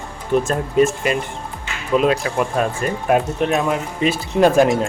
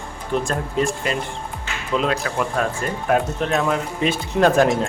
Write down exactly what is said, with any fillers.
তো যাই হোক বেস্ট ফ্রেন্ড বলেও একটা কথা আছে, তার ভিতরে আমার বেস্ট কিনা জানি না,